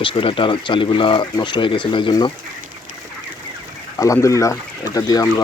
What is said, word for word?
বিশেষ করে চালিগুলা নষ্ট হয়ে গেছিলো এই জন্য। আলহামদুলিল্লাহ এটা দিয়ে আমরা